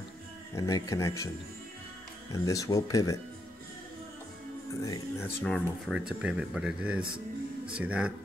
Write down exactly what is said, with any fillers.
and make connection. And this will pivot. That's normal for it to pivot, but it is, see that?